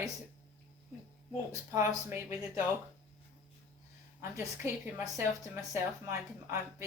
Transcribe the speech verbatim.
walks past me with a dog. I'm just keeping myself to myself, minding I'm